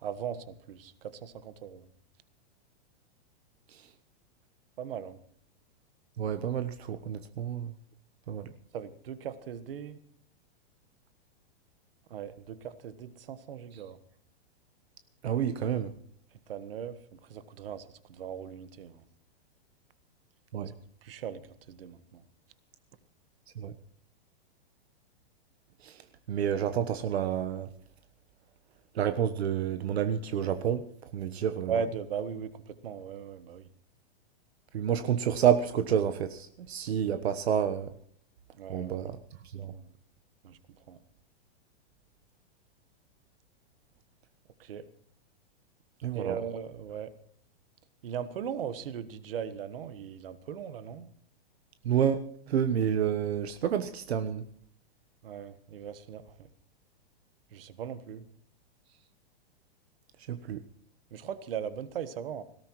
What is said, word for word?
Avance en plus, quatre cent cinquante euros. Pas mal, hein. Ouais, pas mal du tout, honnêtement. euh, Pas mal. Avec deux cartes S D. Ouais, deux cartes S D de cinq cents gigas. Ah oui, quand même. Et t'as neuf. Après, ça coûte rien, ça, ça coûte vingt euros l'unité, hein. Ouais, Ça coûte plus cher les cartes S D maintenant. c'est vrai. Mais euh, j'attends de toute façon la, la réponse de, de mon ami qui est au Japon pour me dire. euh, Ouais, de, bah oui, oui, complètement. Ouais, ouais, bah oui. Puis moi, je compte sur ça plus qu'autre chose en fait. S'il n'y a pas ça, euh, Ouais, bon ouais, bah, tant pis, hein. ouais, je comprends. Ok. Et Et voilà. euh, ouais. Il est un peu long aussi le D J I là, non? Il est un peu long là, non? Nous un peu, mais euh, je sais pas quand est-ce qu'il se termine. Ouais, il va se finir. Ouais. Je sais pas non plus. Je sais plus. Mais je crois qu'il a la bonne taille, ça va, hein.